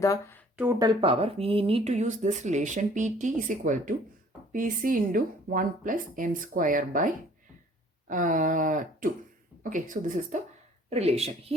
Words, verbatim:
the total power, we need to use this relation P T is equal to P C into one plus m square by uh, two. Okay, so this is the relation. Here